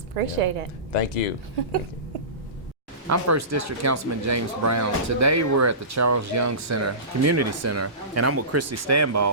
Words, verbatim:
Appreciate yeah. it. Thank you. Thank you. I'm First District Councilman James Brown. Today we're at the Charles Young Center, Community Center, and I'm with Christy Stanball.